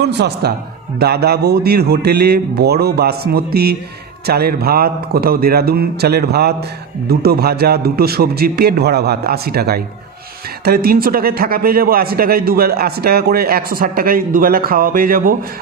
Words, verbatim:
ভীষণ সস্তা। দাদা বৌদির হোটেলে বড় বাসমতি চালের ভাত, কোথাও দেরাদুন চালের ভাত, দুটো ভাজা, দুটো সবজি, পেট ভরা ভাত আশি টাকায়। তাহলে তিনশো টাকায় থাকা পেয়ে যাবো, আশি টাকায় দুবেলা, আশি টাকা করে একশো ষাট টাকায় দুবেলা খাওয়া পেয়ে যাবো।